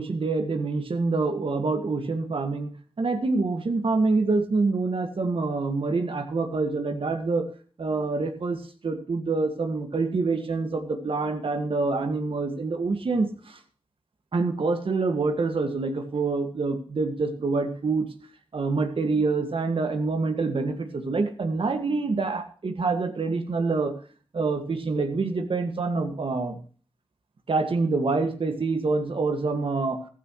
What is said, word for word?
They, they mentioned the, about ocean farming, and I think ocean farming is also known as some uh, marine aquaculture. Like that's the uh, refers to, to the some cultivations of the plant and the animals in the oceans and coastal waters also, like a for uh, they just provide foods, uh, materials and uh, environmental benefits also, like unlikely that it has a traditional uh, uh, fishing, like which depends on uh, catching the wild species or, or some uh,